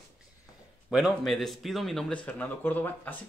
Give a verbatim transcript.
Bueno, me despido. Mi nombre es Fernando Córdoba. Así